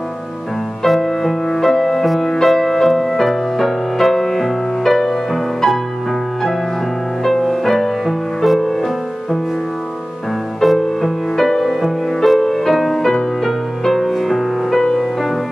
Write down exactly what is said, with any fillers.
(no speech)